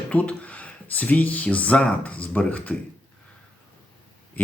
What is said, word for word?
Тут свій зад зберегти.